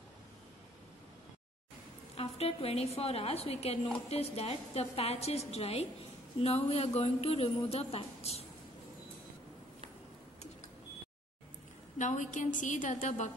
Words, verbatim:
After twenty-four hours, we can notice that the patch is dry. Now we are going to remove the patch. Now we can see that the bucket